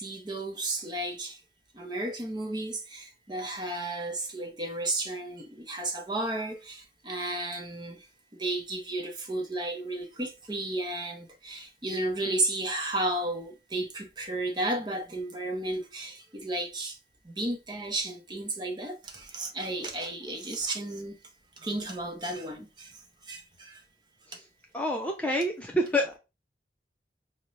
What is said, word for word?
see those like American movies that has like the restaurant has a bar and they give you the food like really quickly and you don't really see how they prepare that, but the environment is like vintage and things like that. I I, I just can think about that one. Oh, okay.